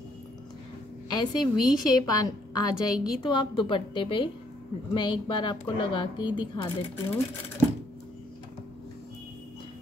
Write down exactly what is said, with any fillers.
ऐसे V shape आ, आ जाएगी तो आप दुपट्टे पे, मैं एक बार आपको लगा के ही दिखा देती हूँ।